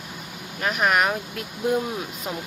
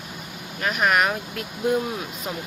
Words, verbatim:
นะคะบิ๊กบึ้มสม